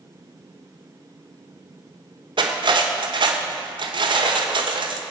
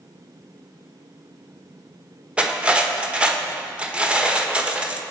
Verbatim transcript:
(no speech)